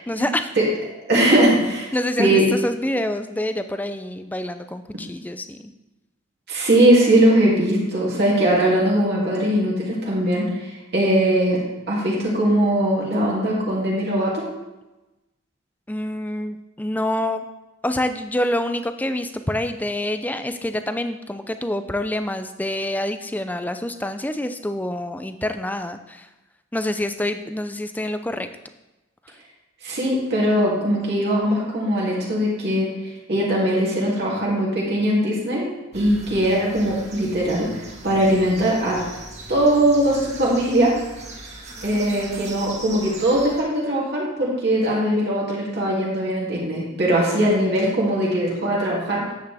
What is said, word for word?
No sé, Sí. no sé si has visto esos Sí, videos de ella por ahí bailando con cuchillos y... sí, sí, los he visto. Sabes que ahora hablando como de padres inútiles también, eh, ¿has visto como la onda con Demi Lovato? Mm, no, o sea, yo yo lo único que he visto por ahí de ella es que ella también como que tuvo problemas de adicción a las sustancias y estuvo internada. No sé si estoy, no sé si estoy en lo correcto. Sí, pero como que iba más como al hecho de que ella también le hicieron trabajar muy pequeña en Disney y que era como literal para alimentar a toda su familia, eh, que no, como que todos dejaron de trabajar porque a Demi Lovato le estaba yendo bien en Disney, pero así al nivel como de que dejó de trabajar.